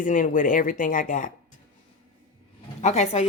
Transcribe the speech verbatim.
seasoning with everything I got. Okay, so